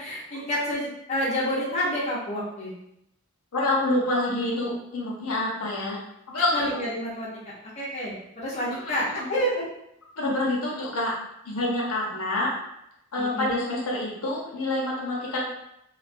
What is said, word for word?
Tingkat se eee, Jabodetabek aku waktu itu. Waduh aku lupa lagi itu tingkatnya apa ya, tapi waktu itu Balik ya di matematika. Oke oke, terus lanjut, Kak. Bener-bener gitu Kak, hanya karena, eee, pada Mhm. semester itu nilai matematika